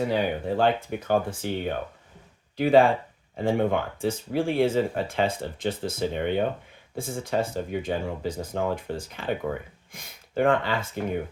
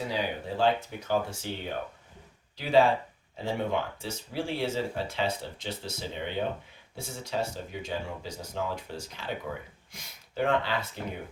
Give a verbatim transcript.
scenario. They like to be called the C E O. Do that and then move on. This really isn't a test of just the scenario. This is a test of your general business knowledge for this category. They're not asking you